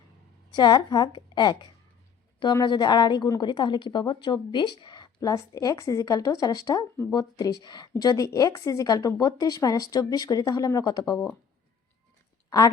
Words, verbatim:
চার ভাগ এক। তো আমরা যদি আড়াআড়ি গুণ করি তাহলে কি পাবো, চব্বিশ প্লাস এক্স ইজিক্যাল টু চারটা বত্রিশ। যদি এক্স ইজিক্যাল টু বত্রিশ মাইনাস চব্বিশ করি তাহলে আমরা কত পাবো, আট